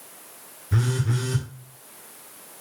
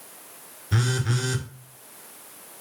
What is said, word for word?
(no speech)